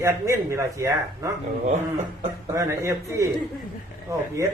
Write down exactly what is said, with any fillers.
แอดมินเวลาเชียร์เนาะเพื่อนเอฟซีโอ้เพีย